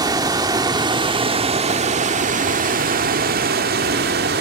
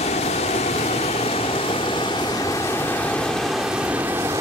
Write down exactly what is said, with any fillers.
(no speech)